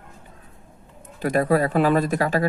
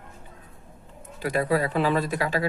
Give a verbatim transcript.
তো দেখো এখন আমরা যদি কাটাকাটি